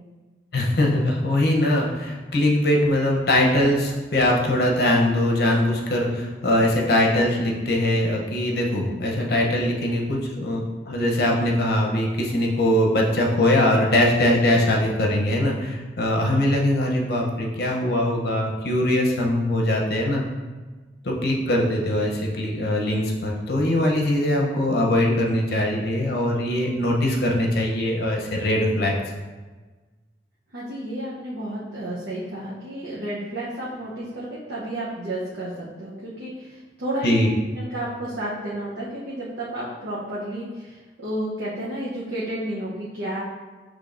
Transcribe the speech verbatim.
वही ना, क्लिकबेट मतलब टाइटल्स पे आप थोड़ा ध्यान दो, जानबूझकर अ, ऐसे टाइटल्स लिखते हैं अ, कि देखो ऐसा टाइटल लिखेंगे कुछ अ, जैसे आपने कहा अभी किसी ने को बच्चा खोया और डैश डैश डैश आगे करेंगे, है ना? अ, हमें लगेगा अरे बाप रे! क्या हुआ होगा? क्यूरियस हम हो जाते हैं ना? तो क्लिक कर देते हो ऐसे क्लिक अ, लिंक्स पर। तो ये वाली चीज़ें आपको अवॉइड करनी चाहिए और ये नोटिस करने चाहिए अ, ऐसे रेड फ्लैग्स। हाँ जी, ये आपने बहुत अ, सही कहा कि रेड फ्लैग्स आप नोटिस करोगे तभी आप जज कर सकते हो, क्योंकि थोड़ा जी, इमोशन का आपको साथ देना होता है, क्योंकि जब तक आप प्रॉपरली कहते हैं ना एजुकेटेड नहीं हो कि क्या